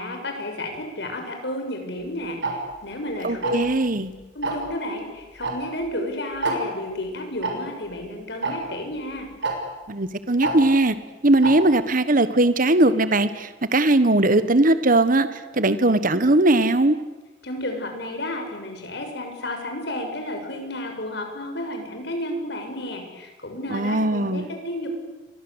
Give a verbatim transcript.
Đó, có thể giải thích rõ cả ưu nhược điểm nè. Nếu mà lời Ok. thoại chung chung đó bạn, không nhắc đến rủi ro hay là điều kiện áp dụng á, thì bạn nên cân nhắc kỹ nha. Mình sẽ cân nhắc nha. Nhưng mà nếu mà gặp hai cái lời khuyên trái ngược này bạn, mà cả hai nguồn đều uy tín hết trơn á, thì bạn thường là chọn cái hướng nào? Trong trường hợp này đó thì mình sẽ xem so sánh xem cái lời khuyên nào phù hợp hơn với hoàn cảnh cá nhân của bạn nè. Cũng nên á, xem xét Ồ. các lý